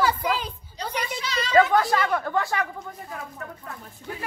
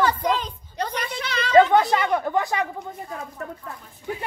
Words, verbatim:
Vocês, eu, vocês têm que ficar eu vou achar água, eu vou achar água pra você, cara. Fica muito calma.